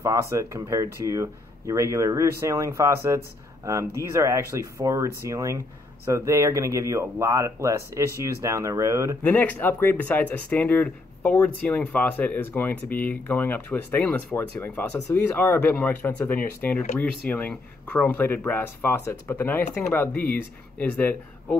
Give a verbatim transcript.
faucet compared to your regular rear sealing faucets. Um, these are actually forward sealing, so they are going to give you a lot less issues down the road. The next upgrade besides a standard forward sealing faucet is going to be going up to a stainless forward sealing faucet. So these are a bit more expensive than your standard rear sealing chrome plated brass faucets. But the nice thing about these is that over